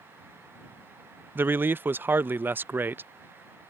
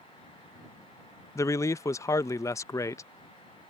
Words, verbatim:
The relief was hardly less great.